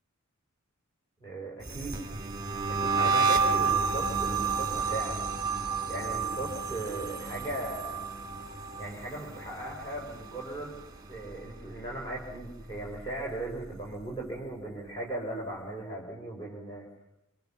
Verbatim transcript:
آه، اكيد. الصوت الصوت مشاعر، يعني الصوت آه، حاجه، يعني حاجه مش بحققها بمجرد آه، ان انا معايا فلوس. هي مشاعر لازم تبقى موجوده بيني وبين الحاجه اللي انا بعملها، بيني وبين